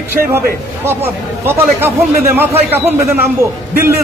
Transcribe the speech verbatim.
সেইভাবে কপালে কাফন বেঁধে মাথায় কাফন বেঁধে নামবো দিল্লির